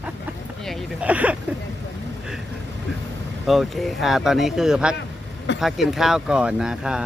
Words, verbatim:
โอเคค่ะตอนนี้คือพักพักกินข้าวก่อนนะคะ